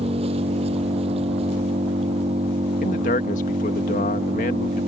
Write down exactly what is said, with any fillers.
In the darkness before the dawn, the man moved